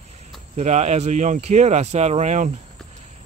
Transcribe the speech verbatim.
that I, as a young kid, I sat around